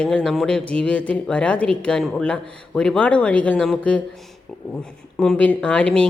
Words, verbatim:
ഞങ്ങൾ നമ്മുടെ ജീവിതത്തിൽ വരാതിരിക്കാനും ഉള്ള ഒരുപാട് വഴികൾ നമുക്ക് മുമ്പിൽ ആരുമേ